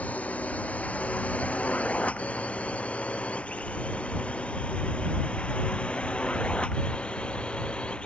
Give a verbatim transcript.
(no speech)